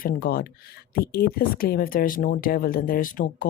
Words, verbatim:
in God. The atheists claim if there is no devil, then there is no God.